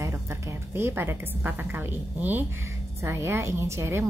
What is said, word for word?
Saya Dokter Kerti. Pada kesempatan kali ini saya ingin sharing